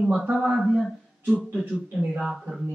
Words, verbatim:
මතවාදයන් චුට්ට චුට්ට निराකරණය